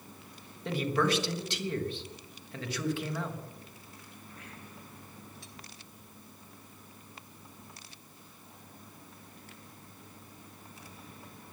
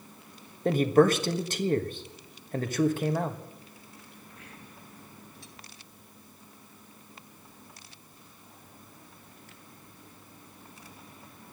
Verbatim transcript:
Then he burst into tears, and the truth came out.